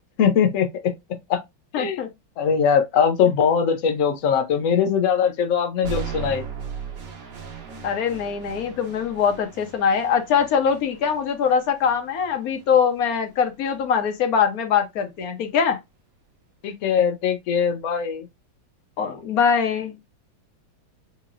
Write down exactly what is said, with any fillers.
अरे यार, आप तो बहुत अच्छे जोक सुनाते हो, मेरे से ज्यादा अच्छे तो आपने जोक सुनाए। अरे नहीं नहीं, तुमने भी बहुत अच्छे सुनाए। अच्छा चलो ठीक है, मुझे थोड़ा सा काम है अभी, तो मैं करती हूँ तुम्हारे से, बाद में बात करते हैं, ठीक है? ठीक है, टेक केयर, बाय। बाय।